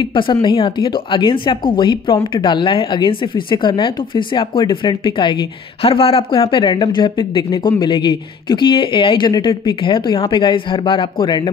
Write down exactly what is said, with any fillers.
पसंद नहीं आती है तो अगेन से आपको वही प्रॉम्प्ट डालना है, अगेन से फिर से करना है, तो फिर से आपको डिफरेंट पिक आएगी। हर बार आपको यहाँ पे रैंडम जो है पिक देखने को मिलेगी, क्योंकि ये एआई जनरेटेड पिक है तो यहाँ पे गाइस हर बार आपको रैंडम